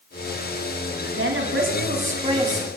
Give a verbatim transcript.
Then a brisk little spray of